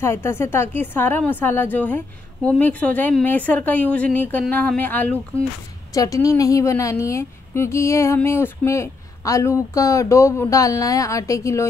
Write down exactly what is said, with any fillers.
सहायता से, ताकि सारा मसाला जो है वो मिक्स हो जाए। मैशर का यूज नहीं करना, हमें आलू की चटनी नहीं बनानी है, क्योंकि ये हमें उसमें आलू का डो डालना है आटे की लोई